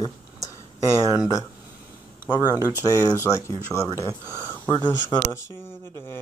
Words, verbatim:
And what we're gonna do today is like usual every day. We're just gonna see the day.